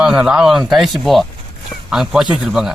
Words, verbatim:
நாகவளம் கை சிப்போ அங்கே பொச்சு வச்சிருப்பாங்க.